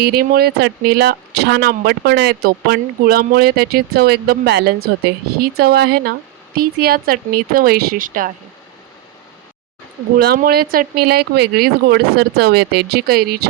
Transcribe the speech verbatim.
कैरीमुळे चटणीला छान आंबटपणा येतो, पण गुळामुळे त्याची चव एकदम बॅलन्स होते. ही चव आहे ना, तीच या चटणीचं वैशिष्ट्य आहे. गुळामुळे चटणीला एक वेगळीच गोडसर चव येते, जी कैरीच्या